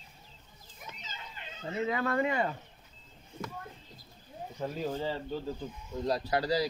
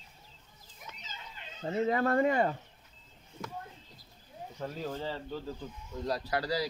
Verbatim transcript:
Sunny RAM मांगने आया तसल्ली हो जाए, दूध छड़ जाए।